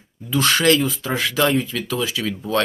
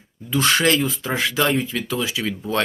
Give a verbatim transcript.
душею страждають від того, що відбувається.